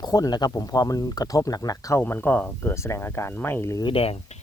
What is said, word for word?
ข้นนะครับผมพอมันกระทบหนักๆเข้ามันก็เกิดแสดงอาการไหม้หรือแดง